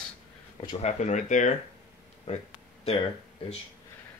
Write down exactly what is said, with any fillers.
which will happen right there, right there-ish.